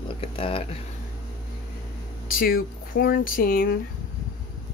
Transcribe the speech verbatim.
Look at that. To quarantine